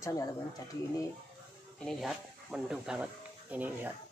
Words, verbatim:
Ya teman, jadi ini ini lihat mendung banget, ini lihat